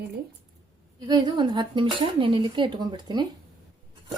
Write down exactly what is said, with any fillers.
ಇಲ್ಲಿ ಈಗ ಇದು ಒಂದು ಹತ್ತು ನಿಮಿಷ ನೆನೆಲಿಕ್ಕೆ ಇಟ್ಕೊಂಡ್ಬಿಡ್ತೀನಿ.